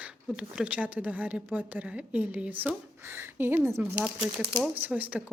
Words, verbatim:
Буду привчати до Гаррі Поттера і Лізу. І не змогла пройти повз ось таку